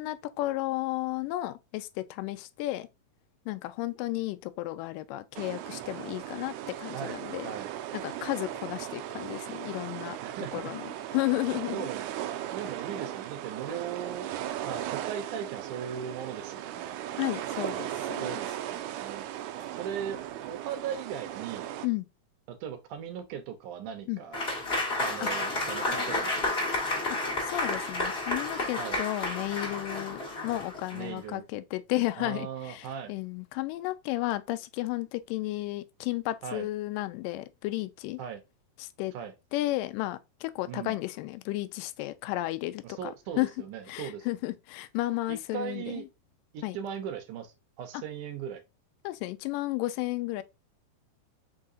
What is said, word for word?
んなところのエステ試して、なんか本当にいいところがあれば契約してもいいかなって感じなので、はいはい、なんか数こなしていく感じですね、いろんなところの。でもいいですね。だって無料、まあ、国会体験はそういうものですよね。はい、そうです。そうです。それ、お肌以外に、うん、例えば髪の毛とかは何か、うん、あの、そうですね、髪の毛とネイルもお金をかけてて、はい。はい、えー、髪の毛は私基本的に金髪なんで、ブリーチしてて、はい、まあ結構高いんですよね、うん、ブリーチしてカラー入れるとか。そう、そうですよね、そうです。まあまあするんで。いちまん円ぐらいしてます。はっせんえんぐらい。そうですね、いちまんごせんえんぐらい。